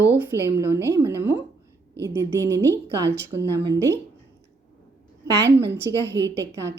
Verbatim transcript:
లో ఫ్లేమ్లోనే మనము ఇది దీనిని కాల్చుకుందామండి. ప్యాన్ మంచిగా హీట్ ఎక్కాక